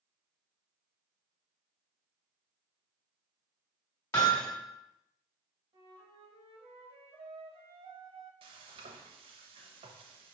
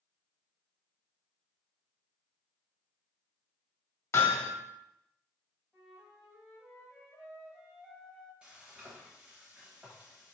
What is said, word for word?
(no speech)